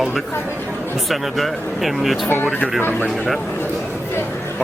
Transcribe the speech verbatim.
aldık. Bu sene de emniyet favori görüyorum ben yine.